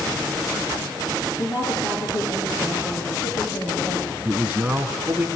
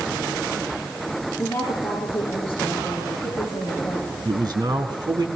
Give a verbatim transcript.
It was now